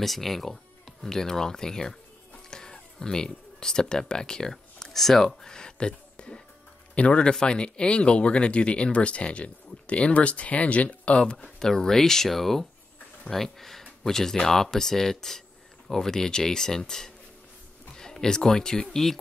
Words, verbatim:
missing angle. I'm doing the wrong thing here. Let me step that back here. So the in order to find the angle, we're going to do the inverse tangent. The inverse tangent of the ratio, right, which is the opposite over the adjacent, is going to equal